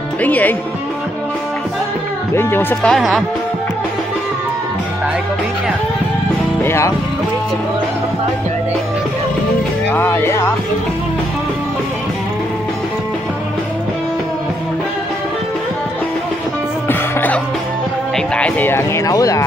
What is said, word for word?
Biển gì? Biển gì sắp tới hả? Tại có biết nha. Vậy hả? Có biết trời mưa sắp tới trời đẹp. À vậy hả? Hiện tại thì nghe nói là